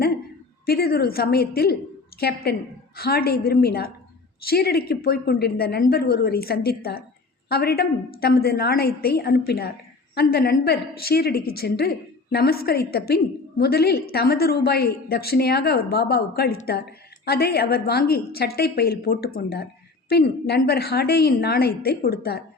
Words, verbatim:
பிறிதொரு சமயத்தில் கேப்டன் ஹார்டே விரும்பினார். ஷீரடிக்கு போய்க் கொண்டிருந்த நண்பர் ஒருவரை சந்தித்தார். அவரிடம் தமது நாணயத்தை அனுப்பினார். அந்த நண்பர் ஷீரடிக்கு சென்று நமஸ்கரித்த பின் முதலில் தமது ரூபாயை தட்சிணையாக அவர் பாபாவுக்கு அளித்தார். அதை அவர் வாங்கி சட்டை பையில் போட்டுக்கொண்டார். பின் நண்பர் ஹார்டேயின் நாணயத்தை கொடுத்தார்.